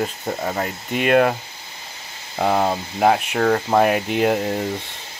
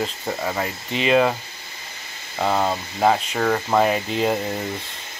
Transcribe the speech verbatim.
Just an idea. Um, not sure if my idea is